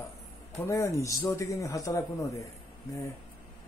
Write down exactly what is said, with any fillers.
このように自動的に働くのでね、